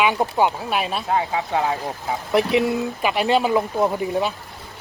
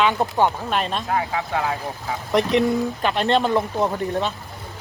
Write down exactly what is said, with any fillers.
บางกรอบๆข้างในนะใช่ครับสาหร่ายอบครับไปกินกับไอเนี้ยมันลงตัวพอดีเลยปะ